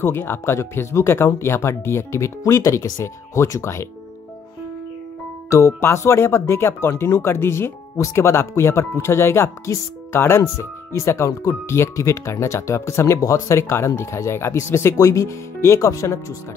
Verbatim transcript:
हो गया, आपका जो फेसबुक अकाउंट यहाँ पर डीएक्टिवेट पूरी तरीके से हो चुका है। तो पासवर्ड यहाँ पर देके आप कंटिन्यू कर दीजिए। उसके बाद आपको यहाँ पर पूछा जाएगा आप किस कारण से इस अकाउंट को डीएक्टिवेट करना चाहते हो। आपके सामने बहुत सारे कारण दिखाया जाएगा, आप इसमें से कोई भी एक ऑप्शन आप चूज कर